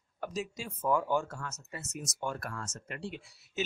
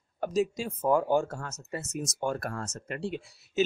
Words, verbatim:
अब देखते हैं फॉर और कहाँ आ सकता है, सिंस और कहाँ आ सकता है। ठीक है, ये